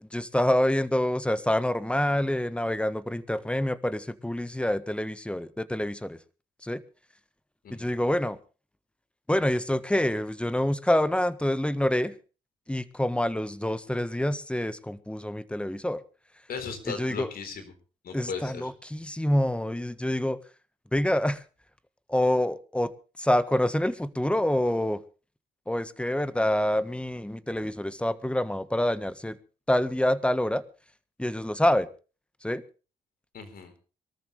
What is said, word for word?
Yo estaba viendo, o sea, estaba normal, eh, navegando por internet, y me aparece publicidad de televisores, de televisores, ¿sí? Y yo Ujú. digo, bueno, bueno, ¿y esto qué? Pues yo no he buscado nada, entonces lo ignoré y como a los dos, tres días se descompuso mi televisor. Eso Y está yo digo, loquísimo. No puede está ser. loquísimo. Y yo digo, venga, o, o sea, ¿conocen el futuro o, o es que de verdad mi, mi televisor estaba programado para dañarse tal día a tal hora y ellos lo saben, ¿sí? Ujú.